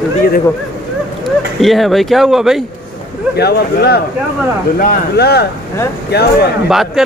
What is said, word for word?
ये देखो ये है भाई। क्या हुआ भाई? क्या हुआ? बुला क्या बुला? बुला क्या हुआ? बात कर।